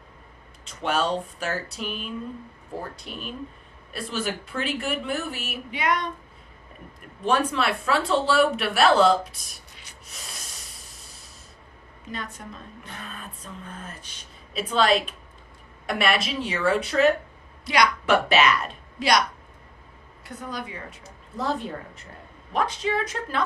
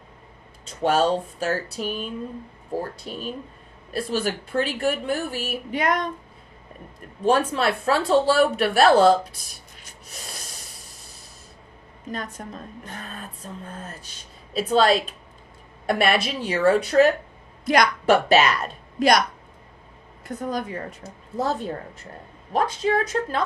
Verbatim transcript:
twelve, thirteen, fourteen. This was a pretty good movie. Yeah. Once my frontal lobe developed... Not so much. Not so much. It's like, imagine Eurotrip. Yeah. But bad. Yeah. Because I love Eurotrip. Love Eurotrip. Watched Eurotrip not